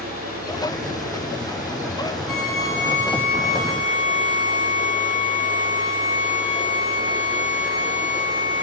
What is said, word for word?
(no speech)